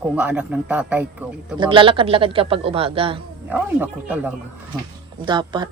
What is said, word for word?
Kung anak ng tatay ko. Naglalakad-lakad ka pag umaga? Ay, naku talaga. Dapat.